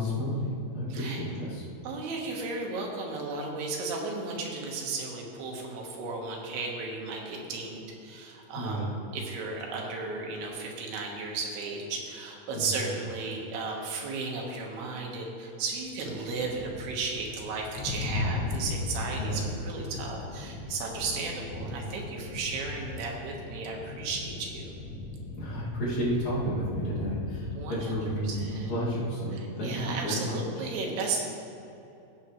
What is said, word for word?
possibility. I appreciate this. Oh, yeah, you're very welcome in a lot of ways because I wouldn't want you to necessarily pull from a four oh one k where you might get dinged Right. um, if you're under, you know, fifty-nine years of age. But Mhm. certainly um, freeing up your mind and so you can live and appreciate the life that you have. These anxieties are really tough. It's understandable. And I thank you for sharing that with me. I appreciate you. I appreciate you talking with me today. It's really been a one hundred percent. pleasure. So thank Yeah, you very much. absolutely. And best